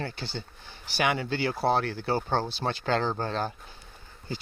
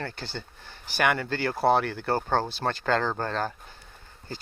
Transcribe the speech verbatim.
because the sound and video quality of the GoPro was much better, but uh,